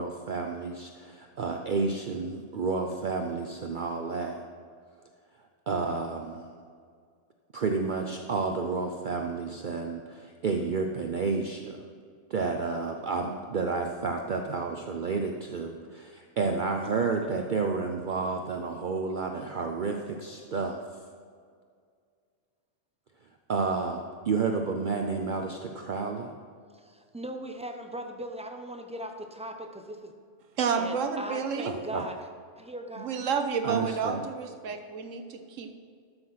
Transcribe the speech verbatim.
royal families, uh, Asian royal families and all that. Um, pretty much all the royal families in, in Europe and Asia that, uh, I, that I found that I was related to. And I heard that they were involved in a whole lot of horrific stuff. Uh, you heard of a man named Aleister Crowley? No, we haven't, Brother Billy. I don't want to get off the topic because this is... Uh, Brother I Billy, God. I hear God. We love you, but with all due respect, we need to keep